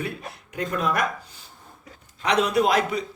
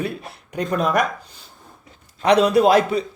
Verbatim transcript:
Try பண்ணுவாங்க. அது வந்து வாய்ப்பு